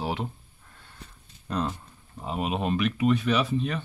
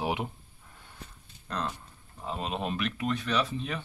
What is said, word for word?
Auto. Ja, aber noch mal einen Blick durchwerfen hier.